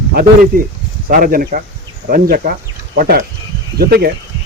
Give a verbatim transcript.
ಅದೇ ರೀತಿ ಸಾರಜನಕ, ರಂಜಕ, ಪೊಟ್ಯಾಷ್ ಜೊತೆಗೆ